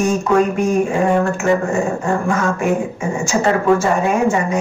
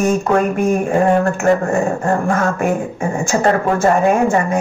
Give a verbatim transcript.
कोई भी आ, मतलब वहां पे छतरपुर जा रहे हैं, जाना